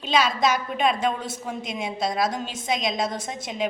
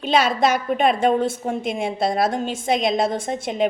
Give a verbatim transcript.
ಇಲ್ಲ ಅರ್ಧ ಹಾಕ್ಬಿಟ್ಟು ಅರ್ಧ ಉಳಿಸ್ಕೊತೀನಿ ಅಂತಂದ್ರೆ ಅದು ಮಿಸ್ ಆಗಿ ಎಲ್ಲ ದೋಸೆ ಚೆಲ್ಲೆ